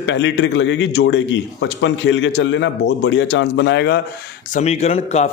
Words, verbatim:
पहली ट्रिक लगेगी जोड़े की, पचपन खेल के चल लेना, बहुत बढ़िया चांस बनाएगा। समीकरण काफी